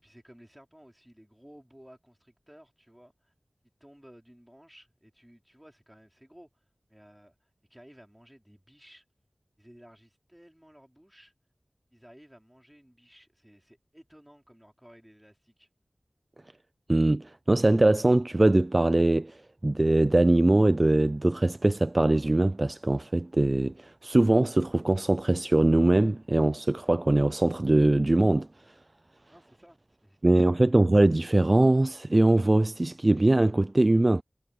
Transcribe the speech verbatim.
Puis c'est comme les serpents aussi, les gros boa constricteurs, tu vois, ils tombent euh, d'une branche et tu, tu vois, c'est quand même c'est gros, mais euh, et qui arrivent à manger des biches. Ils élargissent tellement leur bouche, ils arrivent à manger une biche. C'est c'est étonnant comme leur corps il est élastique. Hmm. Non, c'est intéressant, tu vois, de parler de- d'animaux et de- d'autres espèces à part les humains, parce qu'en fait, euh, souvent, on se trouve concentré sur nous-mêmes et on se croit qu'on est au centre de- du monde. Non, c'est ça. C'est Mais en fait, on voit les différences et on voit aussi ce qui est bien un côté humain.